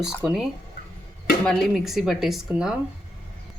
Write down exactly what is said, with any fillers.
చూసుకొని మళ్ళీ మిక్సీ పట్టేసుకుందాం.